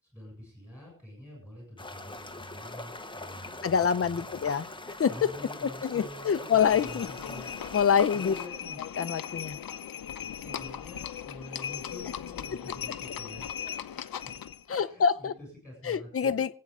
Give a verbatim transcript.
sudah lebih siap, kayaknya boleh tuh Agak lama dikit ya. Mulai mulai dipertimbangkan waktunya. Kayaknya mulai muncul ide-ide gitu ya. Gitu sih Kak, saran. Dikit dik